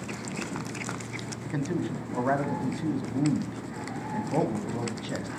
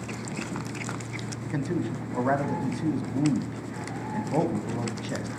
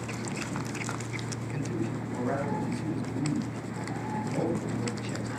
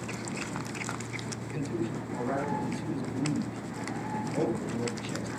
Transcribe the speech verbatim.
contusion, or rather the contused wound, and both were below the chest.